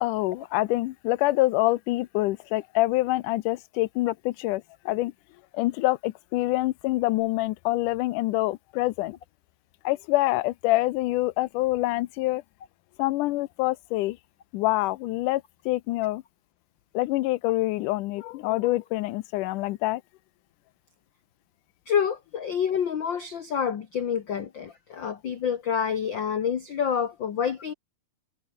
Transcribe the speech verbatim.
Oh, I think look at those all peoples. Like everyone are just taking the pictures. I think instead of experiencing the moment or living in the present. I swear, if there is a U F O lands here, someone will first say, "Wow, let's take me a let me take a reel on it or do it for an Instagram like that." True, even emotions are becoming content. Uh, people cry, and instead of wiping